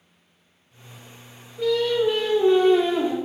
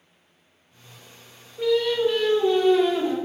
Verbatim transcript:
(no speech)